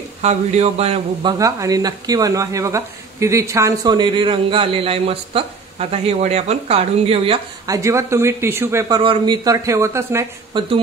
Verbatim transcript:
हा व्हिडिओ बघा आणि नक्की बनवा। हे बघा किती छान सोनेरी रंग आलेला आहे मस्त। आता हे वडे आपण काढून घेऊया। अजिबात तुम्ही टिश्यू पेपरवर मी तर ठेवतच नाही, पण